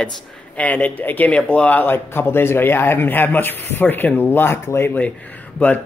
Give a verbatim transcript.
and it, it gave me a blowout like a couple days ago. Yeah, I haven't had much freaking luck lately, but